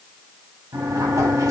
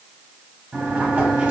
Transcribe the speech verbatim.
(no speech)